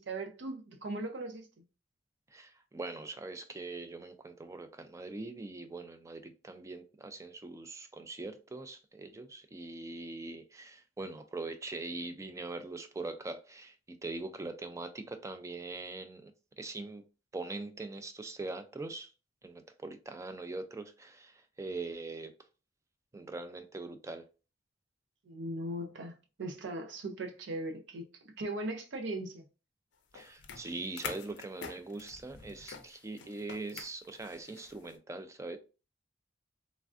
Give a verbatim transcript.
A ver tú, ¿cómo lo conociste? Bueno, sabes que yo me encuentro por acá en Madrid y bueno, en Madrid también hacen sus conciertos ellos y bueno, aproveché y vine a verlos por acá. Y te digo que la temática también es imponente en estos teatros, el Metropolitano y otros, eh, realmente brutal. Nota, está súper chévere, qué, qué buena experiencia. Sí, ¿sabes lo que más me gusta? Es que es, o sea, es instrumental, ¿sabes?